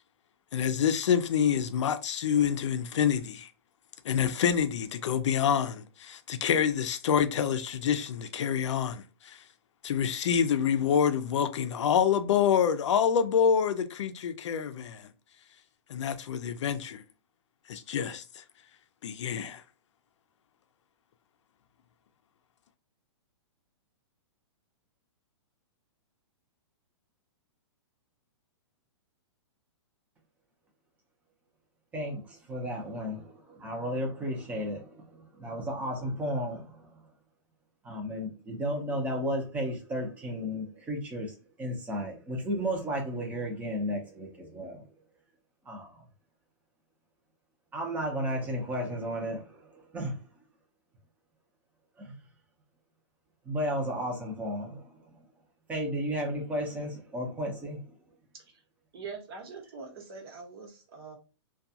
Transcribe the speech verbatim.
And as this symphony is matsu into infinity, an affinity to go beyond, to carry the storyteller's tradition, to carry on, to receive the reward of welcoming all aboard, all aboard the creature caravan. And that's where the adventure has just began. Thanks for that one. I really appreciate it. That was an awesome poem. Um, and you don't know, that was page thirteen, Creatures Insight, which we most likely will hear again next week as well. Um, I'm not going to ask any questions on it. But that was an awesome poem. Faye, do you have any questions, or Quincy? Yes, I just wanted to say that I was uh,